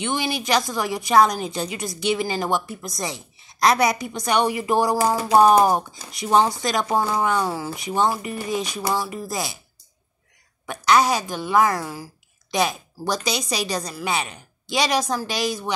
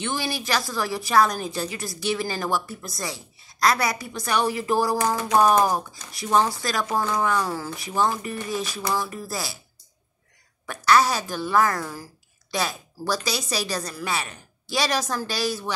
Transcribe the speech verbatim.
you any justice or your child any justice. You're just giving into what people say. I've had people say, oh, your daughter won't walk. She won't sit up on her own. She won't do this. She won't do that. But I had to learn that what they say doesn't matter. Yeah, there are some days where